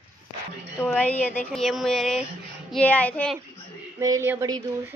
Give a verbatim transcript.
तो भाई ये देखिए, ये मेरे ये आए थे मेरे लिए बड़ी दूर से।